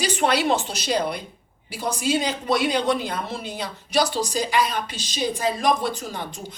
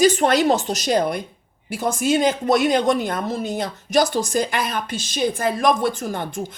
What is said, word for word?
This one you must to share, eh? Because you make what you make on your money just to say I appreciate, I love what you now do.